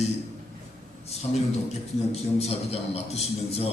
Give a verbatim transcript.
삼 일 운동 백 주년 기념사회장을 맡으시면서